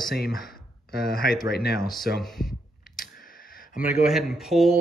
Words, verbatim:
same uh, height right now. So I'm gonna go ahead and pull